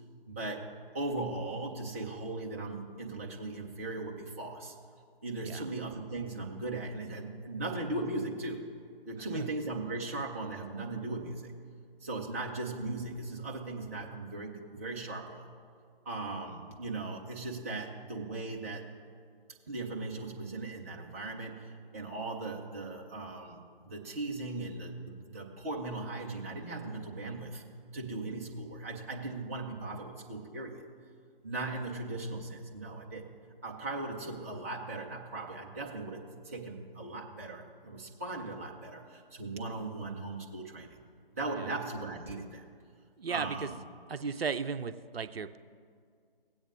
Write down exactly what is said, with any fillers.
But overall, to say wholly that I'm intellectually inferior would be false. You know, there's yeah. too many other things that I'm good at, and it had nothing to do with music too. There are too many things that I'm very sharp on that have nothing to do with music. So it's not just music; it's just other things that I'm very, very sharp on. Um, you know, it's just that the way that the information was presented in that environment, and all the the um, the teasing and the the poor mental hygiene, I didn't have the mental bandwidth to do any schoolwork. I, just, I didn't want to be bothered with school, period. Not in the traditional sense. No, I didn't. I probably would have took a lot better, not probably, I definitely would have taken a lot better, responded a lot better to one-on-one homeschool training. That would, that's what I needed then. Yeah, um, because as you said, even with like your